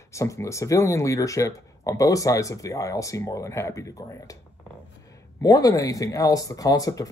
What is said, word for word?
something the civilian leadership on both sides of the aisle seem more than happy to grant. More than anything else, the concept of